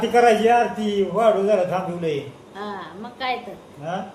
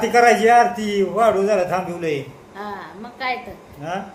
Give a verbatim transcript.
करायची आरती वाढू जरा थांबवलंय. हा मग काय तर